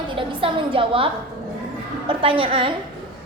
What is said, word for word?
tidak bisa menjawab pertanyaan